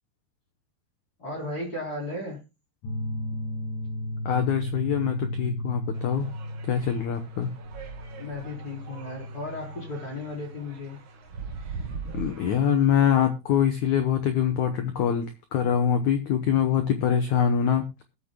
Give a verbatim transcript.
और भाई क्या हाल है। आदर्श भैया, मैं तो ठीक हूँ। आप बताओ, क्या चल रहा है आपका? मैं भी ठीक हूँ यार। और आप कुछ बताने वाले थे मुझे। यार, मैं आपको इसीलिए बहुत एक इम्पोर्टेंट कॉल कर रहा हूँ अभी, क्योंकि मैं बहुत ही परेशान हूँ ना।